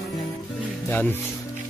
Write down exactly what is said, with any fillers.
Dan